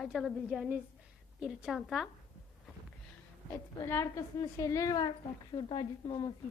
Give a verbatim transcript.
alabileceğiniz bir çanta. Evet, böyle arkasında şeyleri var. Bak şurada acıtmaması